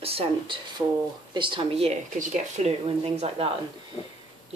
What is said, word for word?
scent for this time of year because you get flu and things like that, and